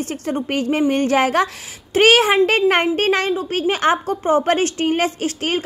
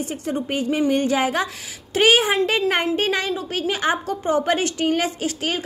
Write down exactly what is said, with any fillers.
Six rupees में मिल जाएगा। Three hundred ninety nine rupees में आपको प्रॉपर स्टेनलेस स्टील